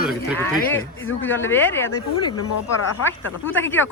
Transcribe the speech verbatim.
Það er ekki að tryggja dríkni. Þú getur alveg verið að það í búningnum og bara hrætt hana. Þú ert ekki að gefa